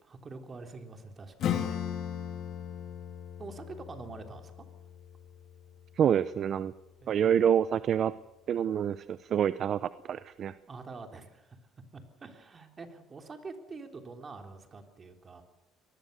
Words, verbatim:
迫力ありすぎますね、確かにね。お酒とか飲まれたんですか？そうですね。なんかいろいろお酒があって飲んだんですけど、すごい高かったですね。あ、高かったです。え、お酒っていうとどんなあるんですかっていうか。